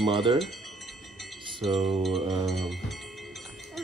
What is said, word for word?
mother. So um,